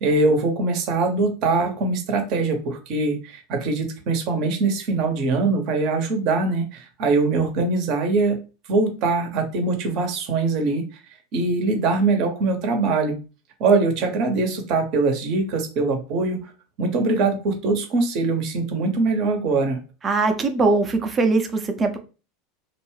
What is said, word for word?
eh, eu vou começar a adotar como estratégia, porque acredito que principalmente nesse final de ano vai ajudar, né, a eu me organizar e a voltar a ter motivações ali e lidar melhor com o meu trabalho. Olha, eu te agradeço, tá, pelas dicas, pelo apoio. Muito obrigado por todos os conselhos, eu me sinto muito melhor agora. Ah, que bom, fico feliz que você tenha